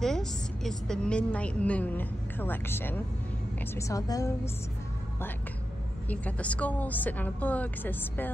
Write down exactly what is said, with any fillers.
This is the Midnight Moon collection. Okay, so we saw those. Look, you've got the skulls sitting on a book, it says spill.